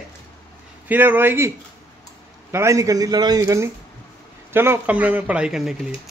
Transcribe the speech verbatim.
फिर रोएगी, लड़ाई नहीं करनी, लड़ाई नहीं करनी। चलो कमरे में पढ़ाई करने के लिए।